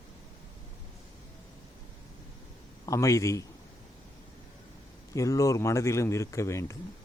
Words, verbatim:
அமைதி எல்லோர் மனதிலும் இருக்க வேண்டும்.